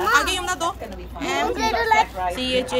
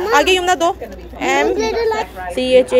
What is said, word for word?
आगे यमुना दो M C H A